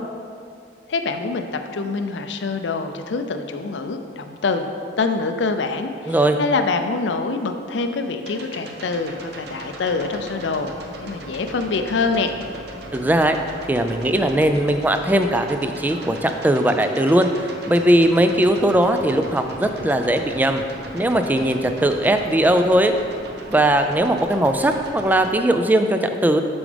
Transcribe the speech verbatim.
Thế bạn muốn mình tập trung minh họa sơ đồ cho thứ tự chủ ngữ, động từ, tân ngữ cơ bản. Rồi. Hay là bạn muốn nổi bật thêm cái vị trí của trạng từ hoặc là đại từ ở trong sơ đồ để mà dễ phân biệt hơn nè? Thực ra ấy, thì mình nghĩ là nên minh họa thêm cả cái vị trí của trạng từ và đại từ luôn. Bởi vì mấy cái yếu tố đó thì lúc học rất là dễ bị nhầm nếu mà chỉ nhìn trật tự ét vê ô thôi ấy. Và nếu mà có cái màu sắc hoặc là ký hiệu riêng cho trạng từ